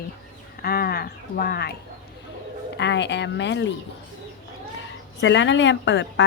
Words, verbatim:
R Y I am Mary เสร็จแล้วนักเรียนเปิดไป